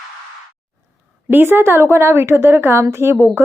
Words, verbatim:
ડીસા તાલુકાના વિઠોદર ગામથી બોગસ